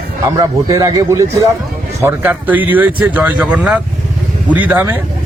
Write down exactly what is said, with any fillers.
আমরা ভোটের আগে বলেছিলাম সরকার তৈরি হয়েছে জয় জগন্নাথ পুরী ধামে।